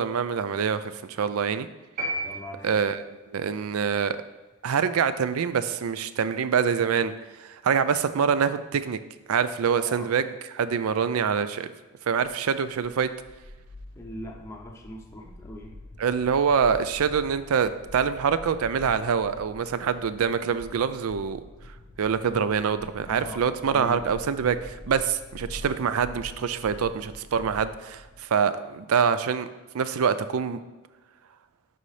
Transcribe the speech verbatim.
لما اعمل عمليه واخف ان شاء الله يعني آه ان آه، هرجع تمرين بس مش تمرين بقى زي زمان. هرجع بس اتمرن اخد تكنيك، عارف اللي هو ساند باج، حد يمرني على ش... فاهم، عارف الشادو شادو فايت، لا ما اعرفش المصطلحات قوي. اللي هو الشادو ان انت تتعلم حركه وتعملها على الهواء، او مثلا حد قدامك لابس جلافز ويقول لك اضرب هنا واضرب هنا، عارف اللي هو تتمرن على حركه او ساند باج، بس مش هتشتبك مع حد، مش هتخش فايتات، مش هتسبار مع حد. فده عشان في نفس الوقت اكون